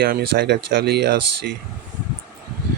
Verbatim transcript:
আমি সাইকেল চালিয়ে আসছি।